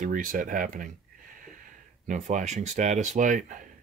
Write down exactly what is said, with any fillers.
the reset happening. No flashing status light.